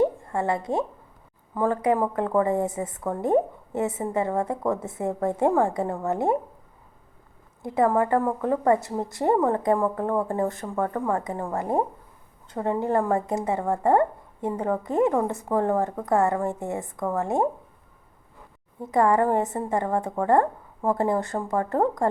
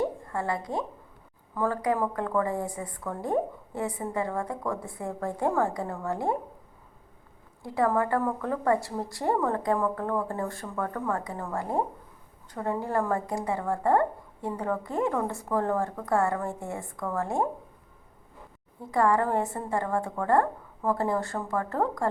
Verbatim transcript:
అలాగే ములక్కాయ ముక్కలు కూడా వేసేసుకోండి. వేసిన తర్వాత కొద్దిసేపు అయితే మగ్గనివ్వాలి. ఈ టమాటా ముక్కలు, పచ్చిమిర్చి, ములక్కాయ ముక్కలు ఒక నిమిషం పాటు మగ్గనివ్వాలి. చూడండి, ఇలా మగ్గిన తర్వాత ఇందులోకి రెండు స్పూన్ల వరకు కారం అయితే వేసుకోవాలి. ఈ కారం వేసిన తర్వాత కూడా ఒక నిమిషం పాటు